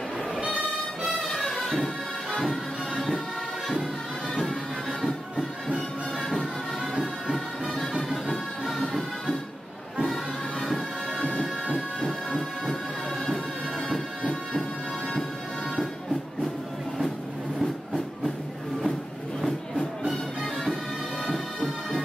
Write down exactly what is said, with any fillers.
(no speech)